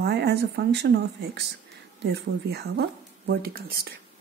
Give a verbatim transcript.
y as a function of x, therefore we have a vertical strip.